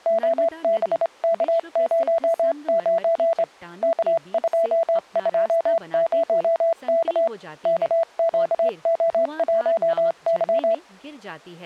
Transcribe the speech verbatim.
नर्मदा नदी, विश्व प्रसिद्ध संगमरमर की चट्टानों के बीच से अपना रास्ता बनाते हुए संकरी हो जाती है और फिर धुआंधार नामक झरने में गिर जाती है।